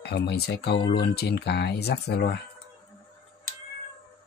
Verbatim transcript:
Mình sẽ câu luôn trên cái rắc ra loa.